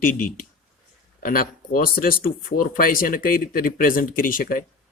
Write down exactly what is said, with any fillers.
T D T. અને આ cos raise to four five છે એને કઈ રીતે રિપ્રેઝેન્ટ કરી શકાય?